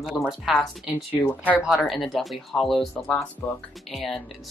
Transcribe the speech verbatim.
Voldemort's past into Harry Potter and the Deathly Hallows, the last book, and